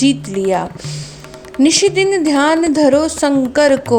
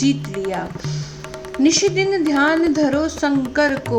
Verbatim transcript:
जीत लिया। निशिदिन ध्यान धरो शंकर को,